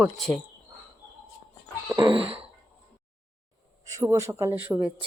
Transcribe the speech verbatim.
করছে। শুভ সকালের শুভেচ্ছা।